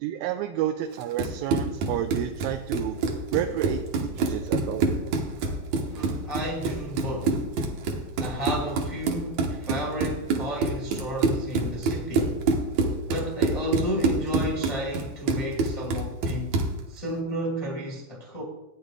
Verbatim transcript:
Do you ever go to Thai restaurants or do you try to recreate food dishes at home? I do both. I have a few favorite Thai restaurants in the city, but I also enjoy trying to make some of the simpler curries at home.